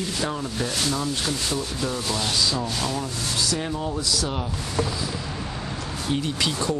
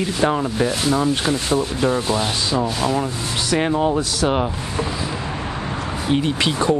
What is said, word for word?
Heat it down a bit. Now I'm just going to fill it with Duraglass. So I want to sand all this uh, E D P coat.